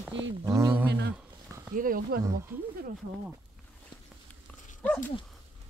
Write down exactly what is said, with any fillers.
눈이 아. 오면은 얘가 여기 와서 먹기 힘들어서 지금